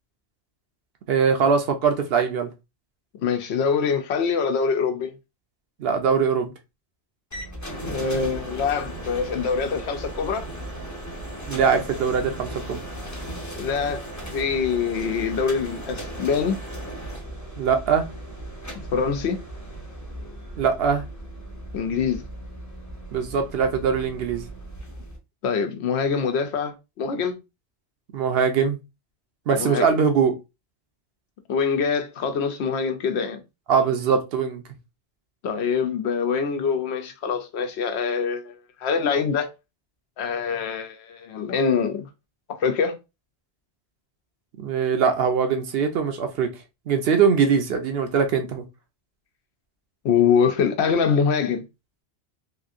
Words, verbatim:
إيه خلاص فكرت في لعيب، يلا. ماشي، دوري محلي ولا دوري أوروبي؟ لا، دوري اوروبي. آه، لاعب في الدوريات الخمسة الكبرى. لاعب في الدوريات الخمسه الكبرى. لاعب في الدوري الأسباني. لا. فرنسي. لا. إنجليزي. بالظبط، لاعب في الدوري الانجليزي. طيب، مهاجم مدافع مهاجم. مهاجم، بس مش قلب مهاجم. هجوم. وينجات خط نص مهاجم كده يعني. اه بالظبط، وينج. طيب، آه، وينج وماشي خلاص ماشي. آه، هل اللعيب ده آه، من أفريقيا؟ إيه لا، هو جنسيته مش افريقي، جنسيته انجليزي، اديني قلت لك انت اهو. وفي الأغلب مهاجم.